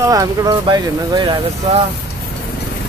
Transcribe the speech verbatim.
अब हामीको बाइक हेर्न गइरहेको छ।